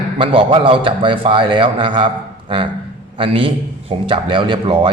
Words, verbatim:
มันบอกว่าเราจับ Wi-Fi แล้วนะครับอ่าอันนี้ผมจับแล้วเรียบร้อย